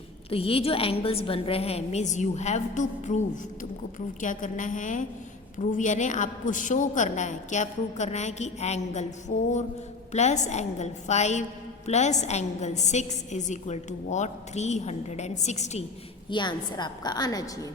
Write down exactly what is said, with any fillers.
तो ये जो एंगल्स बन रहे हैं means you have to prove, तुमको प्रूव क्या करना है, प्रूव यानी आपको शो करना है, क्या प्रूव करना है कि angle four plus angle five plus angle six is equal to what three hundred sixty. ये आंसर आपका आना चाहिए।